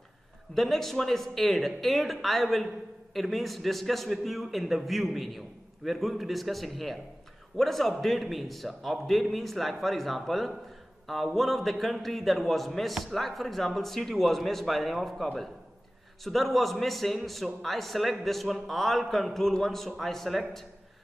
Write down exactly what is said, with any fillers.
The next one is add. Add, I will, it means discuss with you in the view menu. We are going to discuss in here. What does update means? Update means, like for example, uh, one of the country that was missed, like for example, city was missed by the name of Kabul. So that was missing. So I select this one, all control one. So I select